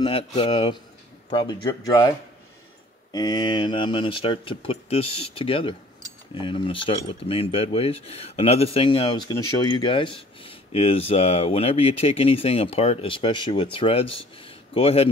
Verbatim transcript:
That uh, probably drip dry, and I'm going to start to put this together. And I'm going to start with the main bedways. Another thing I was going to show you guys is uh, whenever you take anything apart, especially with threads, go ahead and